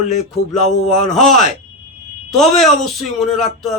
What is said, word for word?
করলে খুব লাভবান হয়। তবে অবশ্যই মনে রাখতে হবে